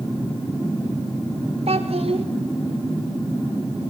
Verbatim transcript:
Daddy.